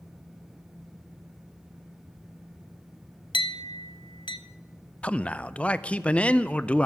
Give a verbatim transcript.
Come now, do I keep an inn or do I